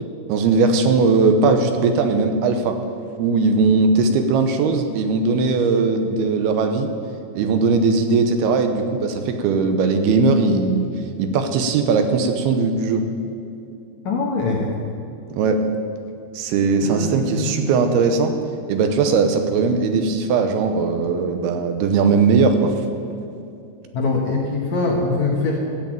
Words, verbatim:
dans une version, euh, pas juste bêta, mais même alpha, où ils vont tester plein de choses et ils vont donner euh, de- leur avis et ils vont donner des idées, et cetera. Et du coup, bah, ça fait que bah, les gamers, ils, ils participent à la conception du, du jeu. Ah ouais. Ouais, c'est c'est un système qui est super intéressant. Et bah, tu vois, ça, ça pourrait même aider FIFA à genre, euh, bah, devenir même meilleur, quoi. Alors, et FIFA veut faire